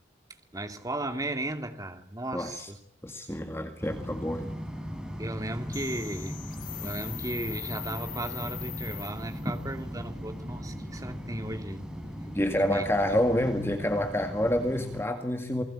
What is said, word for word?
Na escola, merenda, cara. Nossa, Nossa senhora, que época boa, hein? eu lembro que. Eu lembro que já dava quase a hora do intervalo, né? Ficava perguntando pro outro, nossa, o que que será que tem hoje aí? O dia que era Aí, macarrão, lembra? O dia que era macarrão era dois pratos um em cima